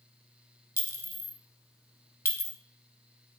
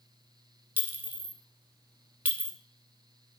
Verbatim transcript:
(no speech)